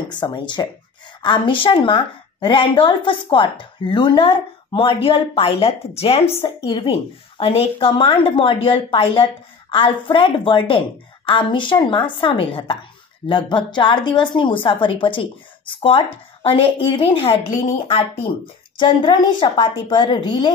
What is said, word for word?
સમય છે. આ મિશનમાં Randolph Scott, લુનર module pilot James Irwin અને કમાન્ડ મોડ્યુલ પાયલટ આલ્ફ્રેડ વર્ડેન આ મિશનમાં સામેલ હતા. લગભગ ચાર દિવસની મુસાફરી પછી સ્કોટ અને ઇર્વિન હેડલીની આ ટીમ ચંદ્રની સપાટી પર રિલે